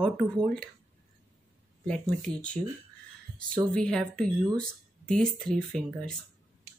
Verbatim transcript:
How to hold? Let me teach you. So we have to use these three fingers.